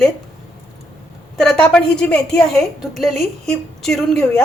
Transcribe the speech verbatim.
देत. तर आता आपण ही जी मेथी आहे धुतलेली ही चिरून घेऊया.